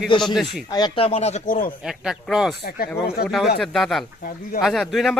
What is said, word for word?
একটা মনে আছে ক্রস, একটা ক্রস এবং ওটা হচ্ছে দাতাল। আচ্ছা দুই নাম্বার